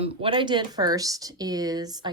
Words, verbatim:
What I did first is I